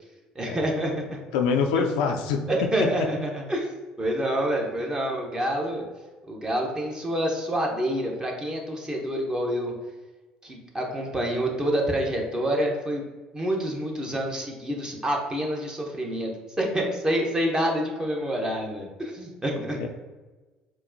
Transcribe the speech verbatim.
Também não foi fácil. Foi não, velho, foi não. O Galo, o Galo tem sua suadeira. Pra quem é torcedor igual eu, que acompanhou toda a trajetória, foi muitos, muitos anos seguidos apenas de sofrimento. Sem, sem, sem nada de comemorar, velho.